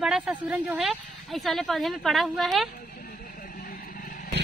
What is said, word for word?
बड़ा सा सूरन जो है इस वाले पौधे में पड़ा हुआ है।